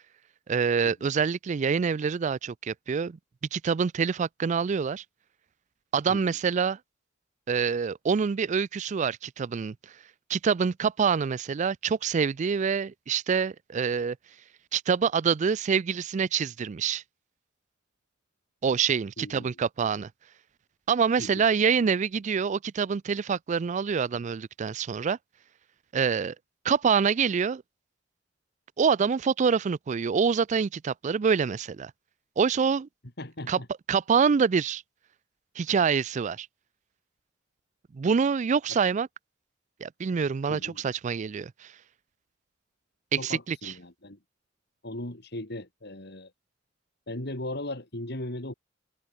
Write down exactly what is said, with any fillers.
Ee, özellikle yayın evleri daha çok yapıyor. Bir kitabın telif hakkını alıyorlar. Hı Adam hı. mesela e, onun bir öyküsü var kitabın. Kitabın kapağını mesela çok sevdiği ve işte e, kitabı adadığı sevgilisine çizdirmiş. O şeyin Hı kitabın kapağını. Ama hı. mesela yayın evi gidiyor o kitabın telif haklarını alıyor adam öldükten sonra. Ee, kapağına geliyor o adamın fotoğrafını koyuyor. Oğuz Atay'ın kitapları böyle mesela. Oysa o kapa- kapağın da bir hikayesi var. Bunu yok saymak ya bilmiyorum Hı bana çok hı. saçma geliyor. Çok haklısın Eksiklik. ya. Ben onu şeyde e, ben de bu aralar İnce Mehmet'i okuyorum.